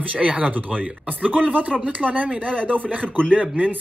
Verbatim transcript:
مفيش اي حاجه هتتغير. اصل كل فتره بنطلع نعمل القلق ده وفي الاخر كلنا بننسى